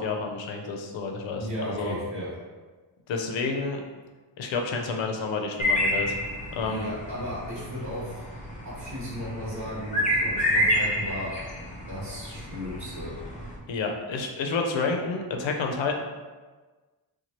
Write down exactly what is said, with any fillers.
Japan beschränkt ist, soweit ich weiß. Ja, okay, Also, fair. deswegen ich glaube, Chainsaw Man ist noch mal die schlimmere Welt. Ähm Ja, aber ich würde auch abschließend noch mal sagen, ich glaube, Attack on Titan war das Schlimmste. Ja, ich ich würde es ranken. Attack on Titan